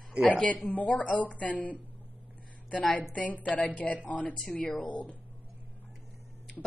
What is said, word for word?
Yeah. I get more oak than than I'd think that I'd get on a two-year-old.